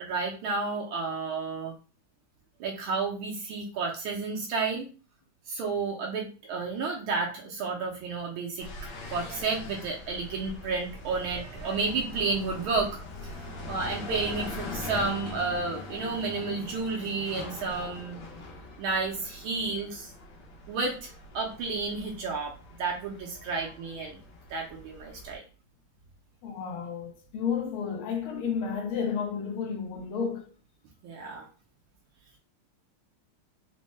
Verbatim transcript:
right now, uh, like how we see courtesan style. So a bit, uh, you know, that sort of, you know, a basic corset set with an elegant print on it, or maybe plain would work. Uh, and pairing it with some, uh, you know, minimal jewelry and some nice heels with a plain hijab. That would describe me, and that would be my style. Wow, it's beautiful. I could imagine how beautiful you would look. Yeah.